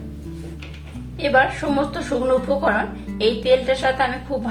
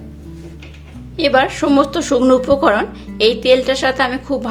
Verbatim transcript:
এবার সমস্ত শুকনো উপকরণ এই তেলটার সাথে আমি খুব